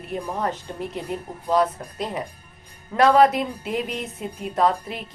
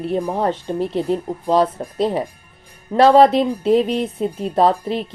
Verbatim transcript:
लिए महाअष्टमी के दिन उपवास रखते हैं। नवा दिन देवी सिद्धिदात्री